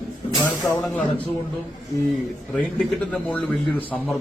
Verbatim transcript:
വിമാനത്താവളങ്ങൾ അടച്ചുകൊണ്ടും ഈ ട്രെയിൻ ടിക്കറ്റിന്റെ മുകളിൽ വലിയൊരു സമ്മർദ്ദം